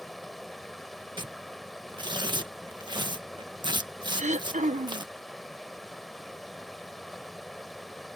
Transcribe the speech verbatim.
(no speech)